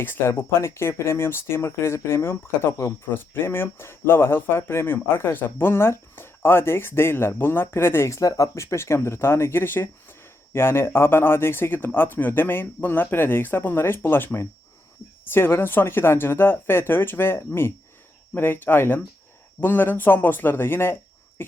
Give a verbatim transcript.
X'ler bu Panic Cave Premium, Steamer Crazy Premium, Catapult Frost Premium, Lava Hellfire Premium. Arkadaşlar bunlar A D X değiller. Bunlar Pre-D X'ler. altmış beş gemdir tane girişi. Yani Aa, ben A D X'e girdim atmıyor demeyin. Bunlar Pre-D X'ler. Bunlara hiç bulaşmayın. Silver'ın son iki dungeon'ı da F T üç ve Mi. Mirage Island. Bunların son bossları da yine